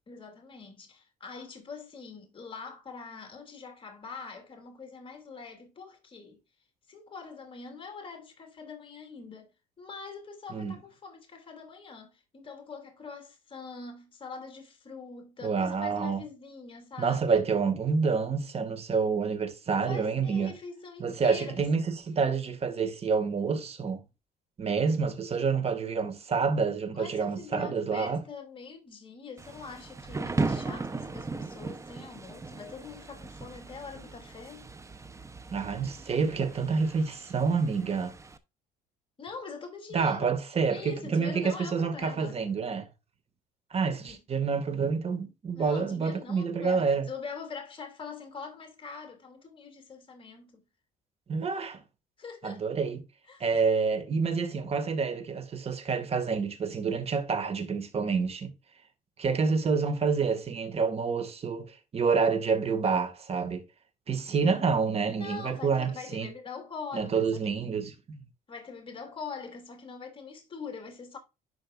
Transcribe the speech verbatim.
Exatamente. Aí, tipo assim, lá pra antes de acabar, eu quero uma coisa mais leve. Por quê? Cinco horas da manhã não é horário de café da manhã ainda. Mas o pessoal vai estar com Hum. fome de café da manhã. Então, eu vou colocar croissant, salada de fruta, coisa mais Uau! levezinha, Nossa, vai sabe? ter uma abundância no seu aniversário, Vai hein, ser a amiga? refeição Você acha que inteira. tem necessidade de fazer esse almoço mesmo? As pessoas já não podem vir almoçadas, já não podem Mas se chegar eu fizer a almoçadas lá? festa meio-dia, você não acha que vai ser chato receber as pessoas sem almoço? Vai todo mundo ficar com fome até a hora do café? Ah, não sei, porque é tanta refeição, amiga. Não, mas eu tô com Tá, dinheiro. pode ser, porque Esse também o que dinheiro que as não é um pessoas vão ficar problema. fazendo, né? Ah, esse dinheiro não é um problema, então Não, bota, bota dinheiro não é um comida pra problema. Se eu galera. bobear, eu vou virar pro chefe e falar assim: coloca mais caro, tá muito humilde esse orçamento. Ah, adorei. É, e, mas e assim, qual é essa ideia do que as pessoas ficarem fazendo, tipo assim, durante a tarde, principalmente? O que é que as pessoas vão fazer, assim, entre almoço e o horário de abrir o bar, sabe? Piscina não, né? Ninguém Não, vai vai pular na ter, vai ter piscina, bebida né? alcoólica, só Todos que lindos. vai ter bebida alcoólica, só que não vai ter mistura, vai ser só.